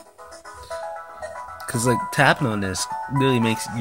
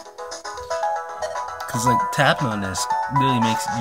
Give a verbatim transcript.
Cause like tapping on this really makes